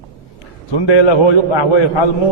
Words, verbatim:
Sundela ho yuk ahwe halmu